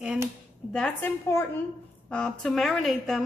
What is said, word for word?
And that's important uh, to marinate them.